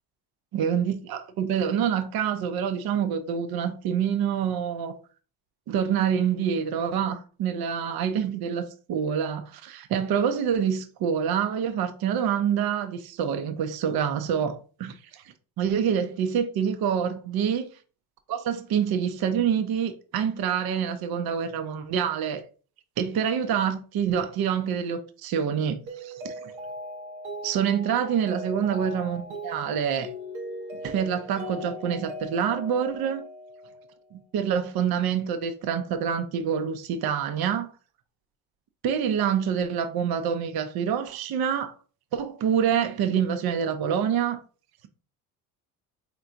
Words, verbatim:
E quindi, ah, complet- non a caso, però diciamo che ho dovuto un attimino tornare indietro, va, nella- ai tempi della scuola. E a proposito di scuola, voglio farti una domanda di storia in questo caso. Voglio chiederti se ti ricordi cosa spinse gli Stati Uniti a entrare nella seconda guerra mondiale. E per aiutarti ti do, ti do anche delle opzioni. Sono entrati nella seconda guerra mondiale per l'attacco giapponese a Pearl Harbor, per l'affondamento del transatlantico Lusitania, per il lancio della bomba atomica su Hiroshima oppure per l'invasione della Polonia.